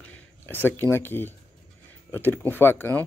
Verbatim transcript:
Essa quina aqui eu tiro com facão.